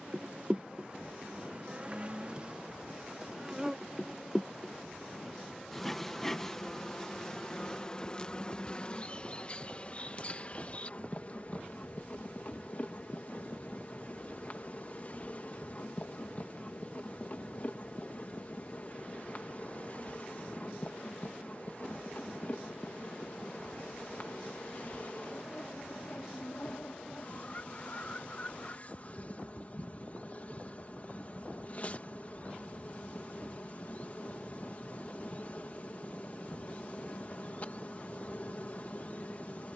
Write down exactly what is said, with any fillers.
(no speech)